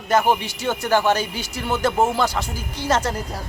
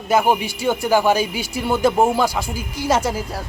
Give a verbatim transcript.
দেখো বৃষ্টি হচ্ছে দেখো, আর এই বৃষ্টির মধ্যে বৌমা শাশুড়ি কি নাচানেচে